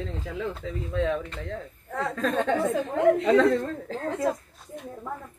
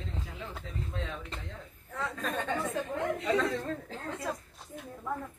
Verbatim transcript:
Usted vive a abrir allá. Ah, no se mueve. Ah, no se mueve. Ese es mi hermano.